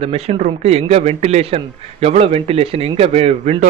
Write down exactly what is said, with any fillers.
இந்த மெஷின் ரூமுக்கு எங்கே வென்டிலேஷன், எவ்வளோ வென்டிலேஷன், எங்கே விண்டோ